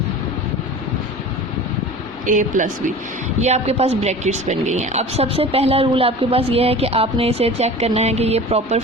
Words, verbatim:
ए plus B, ये आपके पास brackets बन गई हैं। अब सबसे पहला रूल आपके पास ये है कि आपने इसे चेक करना है कि ये प्रॉपर